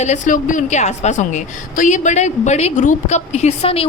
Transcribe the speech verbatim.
वाले लोग भी उनके आसपास होंगे। तो ये बड़े बड़े ग्रुप का हिस्सा नहीं